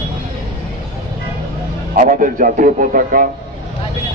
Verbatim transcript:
আমাদের জাতীয় পতাকা